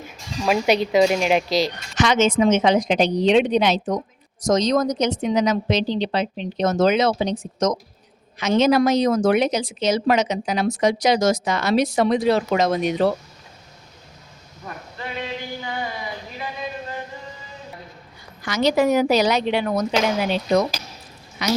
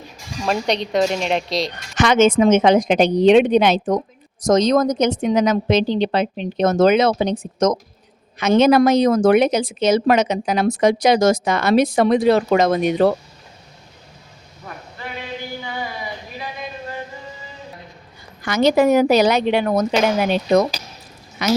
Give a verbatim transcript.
ಮಣ್ಣು ತೆಗಿತವ್ರೆ ನೆಡಕ್ಕೆ. ಹಾಗೆ ನಮಗೆ ಕಾಲೇಜ್ ಸ್ಟಾರ್ಟ್ ಆಗಿ ಎರಡು ದಿನ ಆಯಿತು. ಸೊ ಈ ಒಂದು ಕೆಲಸದಿಂದ ನಮ್ಮ ಪೇಂಟಿಂಗ್ ಡಿಪಾರ್ಟ್ಮೆಂಟ್ಗೆ ಒಂದು ಒಳ್ಳೆ ಓಪನಿಂಗ್ ಸಿಕ್ತು. ಹಾಗೆ ನಮ್ಮ ಈ ಒಂದು ಒಳ್ಳೆ ಕೆಲಸಕ್ಕೆ ಹೆಲ್ಪ್ ಮಾಡೋಕ್ಕಂತ ನಮ್ಮ ಸ್ಕಲ್ಪ್ಚರ್ ದೋಸ್ತ ಅಮಿತ್ ಸಮುದ್ರಿ ಅವರು ಕೂಡ ಬಂದಿದ್ರು. ಹಾಗೆ ತಂದಿದಂಥ ಎಲ್ಲ ಗಿಡನೂ ಒಂದು ಕಡೆಯಿಂದ ನೆಟ್ಟು